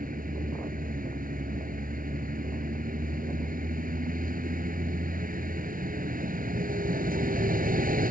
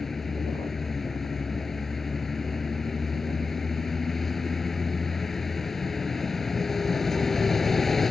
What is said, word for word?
(no speech)